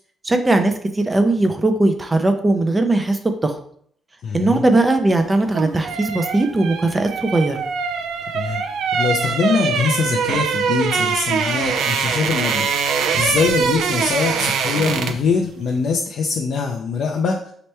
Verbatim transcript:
شجّع ناس كتير أوي يخرجوا يتحركوا من غير ما يحسّوا بضغط. النوع ده اهم. بقى بيعتمد على تحفيز بسيط ومكافآت صغيرة. تمام. طب لو استخدمنا أجهزة ذكية في البيت زي السماعات أو شاشات المطبخ، إزاي نضيف نصايح صحية من غير ما الناس تحس إنها مراقبة